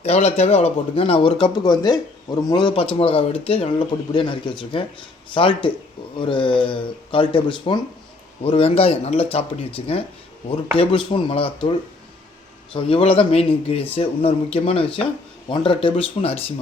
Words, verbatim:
எவ்வளோ தேவை அவ்வளோ போட்டுங்க. நான் ஒரு கப்புக்கு வந்து ஒரு முழு பச்சை மிளகாவை எடுத்து நல்லா பொடி பொடியாக நறுக்கி வச்சுருக்கேன். சால்ட்டு ஒரு கால் டேபிள் ஸ்பூன், ஒரு வெங்காயம் நல்லா சாப் பண்ணி வச்சுங்க, ஒரு டேபிள் ஸ்பூன் மிளகாத்தூள். ஸோ இவ்வளோ தான் மெயின் இன்க்ரீடியன்ஸு. இன்னொரு முக்கியமான விஷயம், ஒன்றரை டேபிள் ஸ்பூன் அரிசி